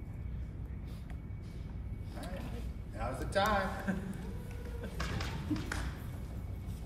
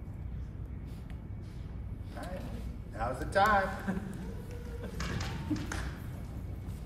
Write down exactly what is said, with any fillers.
All right, now's the time.